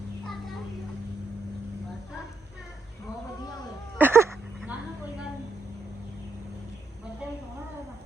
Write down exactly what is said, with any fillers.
ਬਹੁਤ ਵਧੀਆ ਹੋਇਆ। ਨਾ ਨਾ ਕੋਈ ਗੱਲ ਨਹੀਂ, ਬੱਚੇ ਸੋਹਣਾ ਲੱਗਦਾ।